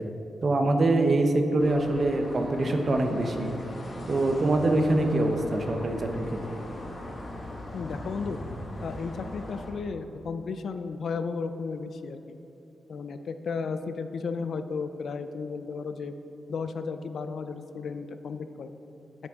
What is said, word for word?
তো আমাদের এই সেক্টরে আসলে কম্পিটিশনটা অনেক বেশি। তো তোমাদের ওইখানে কি অবস্থা সরকারি চাকরির ক্ষেত্রে? হুম, দেখো বন্ধু, আহ, এই চাকরিতে আসলে কম্পিটিশন ভয়াবহ রকমের বেশি আর কি। কারণ একটা একটা সিটের পিছনে হয়তো প্রায় তুমি বলতে পারো যে দশ হাজার কি বারো হাজার স্টুডেন্ট কম্পিট করে।